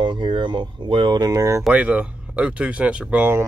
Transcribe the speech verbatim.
on here. I'm gonna weld in there. Weigh the O two sensor bong.